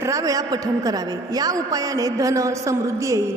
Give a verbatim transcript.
अठरा वेळा पठण करावे. या उपायाने धन समृद्धी येईल.